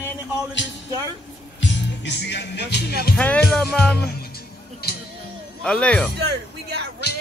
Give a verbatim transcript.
And all of this dirt. You see, I never. Hey, little mama. Alea. We got red.